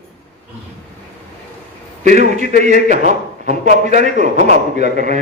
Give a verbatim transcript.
तो ये उचित यही है कि हम हमको आप विदा नहीं करो, हम आपको विदा कर रहे हैं।